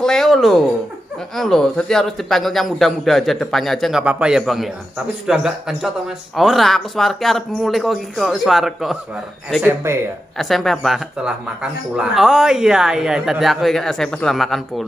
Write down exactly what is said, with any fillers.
Cleo loh. Heeh loh, jadi harus dipanggilnya muda-muda aja, depannya aja nggak apa-apa ya Bang ya. Tapi sudah nggak kencot toh Mas? Ora, aku swarke arep mulih kok iki kok swarek kok. S M P ya? S M P apa? Setelah makan pulang. Oh iya iya, tadi aku ingat S M P setelah makan pulang.